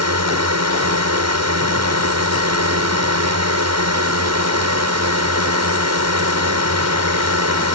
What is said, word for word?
(no speech)